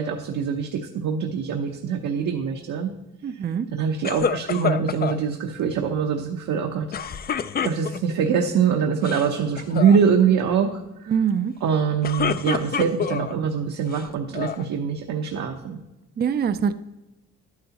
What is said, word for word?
auch so diese wichtigsten Punkte, die ich am nächsten Tag erledigen möchte. Mhm. Dann habe ich die aufgeschrieben und habe nicht immer so dieses Gefühl, ich habe auch immer so das Gefühl, oh Gott, ich habe das nicht vergessen und dann ist man aber schon so müde irgendwie auch. Mhm. Und ja, das hält mich dann auch immer so ein bisschen wach und lässt mich eben nicht einschlafen. Ja, ja, ist natürlich